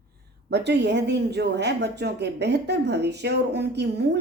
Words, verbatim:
बच्चों, यह दिन जो है बच्चों के बेहतर भविष्य और उनकी मूल